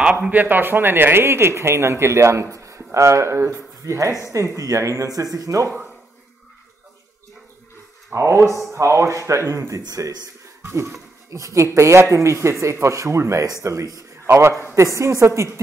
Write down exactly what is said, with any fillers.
Haben wir da schon eine Regel kennengelernt? Äh, wie heißt denn die? Erinnern Sie sich noch? Austausch der Indizes. Ich, ich gebärde mich jetzt etwas schulmeisterlich, aber das sind so die